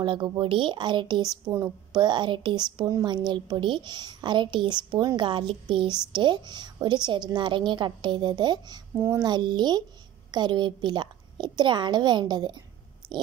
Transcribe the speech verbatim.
മുളക് പൊടി, അര ടീസ്പൂൺ ഉപ്പ്, അര ടീസ്പൂൺ മഞ്ഞൾപ്പൊടി, അര ടീസ്പൂൺ ഗാർലിക് പേസ്റ്റ്, ഒരു ചെറുനാരങ്ങ കട്ട് ചെയ്തത്, മൂന്നല്ലി കറിവേപ്പില. ഇത്രയാണ് വേണ്ടത്.